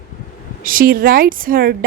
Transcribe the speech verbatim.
She writes her